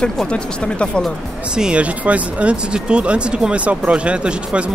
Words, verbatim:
É importante que você também está falando. Sim, a gente faz, antes de tudo, antes de começar o projeto, a gente faz uma